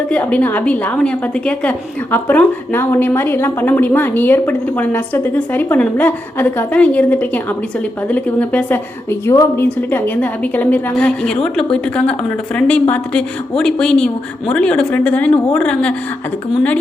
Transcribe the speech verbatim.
அப்படின்னு அபி லாவண்யா பார்த்து கேட்க, அப்புறம் நான் உன்னை மாதிரி எல்லாம் பண்ண முடியுமா, நீ ஏற்படுத்திட்டு போன நஷ்டத்துக்கு சரி பண்ணணும்ல, அதுக்காக தான் இங்கே இருந்துட்டு இருக்கேன் அப்படின்னு சொல்லி பதிலுக்கு இவங்க பேச, ஐயோ அப்படின்னு சொல்லிட்டு அங்கேருந்து அபி கிளம்பிடுறாங்க. இங்கே ரோட்டில் போயிட்டு இருக்காங்க. அவனோட ஃப்ரெண்டையும் பார்த்துட்டு ஓடி போய், நீ முரளியோட ஃப்ரெண்டு தானே ஓடுறாங்க. அதுக்கு முன்னாடி